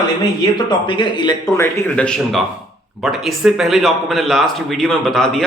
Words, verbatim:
वाले में ये तो टॉपिक है इलेक्ट्रोलाइटिक रिडक्शन का, बट इससे पहले जो आपको मैंने लास्ट वीडियो में बता दिया